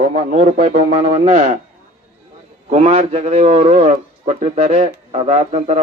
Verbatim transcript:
ನೂರು ರೂಪಾಯಿ ಬಹುಮಾನವನ್ನ ಕುಮಾರ್ ಜಗದೇವ್ ಅವರು ಕೊಟ್ಟಿದ್ದಾರೆ. ಅದಾದ ನಂತರ